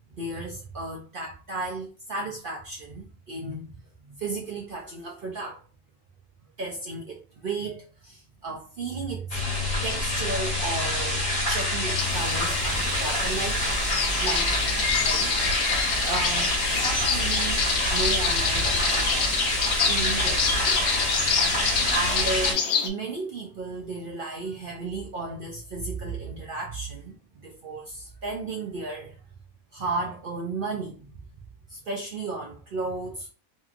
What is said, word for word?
There's a tactile satisfaction in physically touching a product, testing its weight, uh, feeling its texture, or checking its colors and proper light, lighting. Right? Um, something no online immediately. And uh, many people they rely heavily on this physical interaction before spending their hard-earned money, especially on clothes